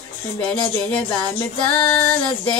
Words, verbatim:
Bene bene bene bene